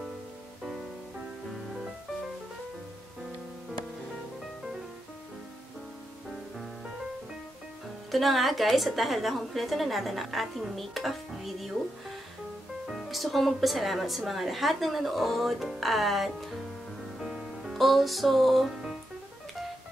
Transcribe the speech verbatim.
Ito na nga guys, at dahil na kumpleto na natin ang ating makeup video, gusto kong magpasalamat sa mga lahat ng nanood at also